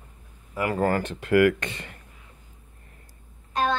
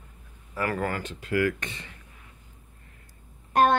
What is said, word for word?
I'm going to pick